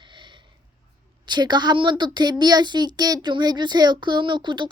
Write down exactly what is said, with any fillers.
제가 한 번 더 데뷔할 수 있게 좀 해주세요. 그러면 구독